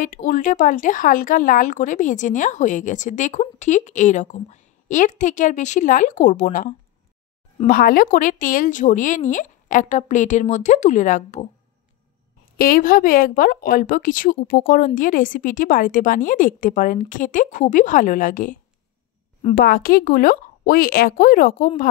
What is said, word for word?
উল্টে পাল্টে হালকা লাল করে ভেজে নেওয়া হয়ে গেছে। দেখুন ঠিক এই রকম, এর থেকে আর বেশি লাল করব না। ভালো করে তেল ঝরিয়ে নিয়ে একটা প্লেটের মধ্যে তুলে রাখব। এইভাবে একবার অল্প কিছু উপকরণ দিয়ে রেসিপিটি বাড়িতে বানিয়ে দেখতে পারেন, খেতে খুবই ভালো লাগে। বাকিগুলো ওই একই রকম